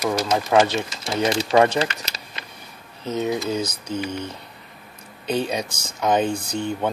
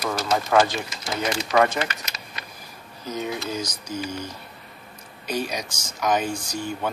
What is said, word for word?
for my project, my Yeti project. Here is the A X I Z one